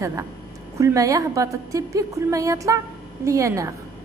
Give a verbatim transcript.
كذا كل ما يهبط التبي كل ما يطلع ليناغ.